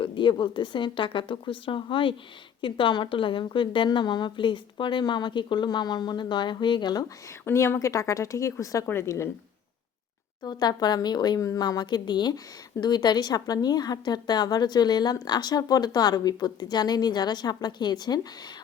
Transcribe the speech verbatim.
দিয়ে বলতেছে টাকা তো খুচরা হয়, কিন্তু আমার তো লাগে। আমি কই দেন না মামা প্লিজ। পরে মামা কী করলো, মামার মনে দয়া হয়ে গেল, উনি আমাকে টাকাটা ঠিকই খুচরা করে দিলেন। তো তারপর আমি ওই মামাকে দিয়ে দুই তারি শাপলা নিয়ে হাঁটতে হাঁটতে আবারও চলে এলাম। আসার পরে তো আরও বিপত্তি, জানেনই যারা শাপলা খেয়েছেন